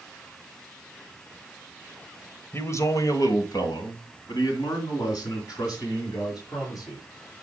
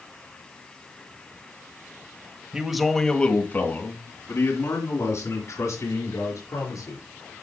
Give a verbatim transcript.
He was only a little fellow, but he had learned the lesson of trusting in God's promises.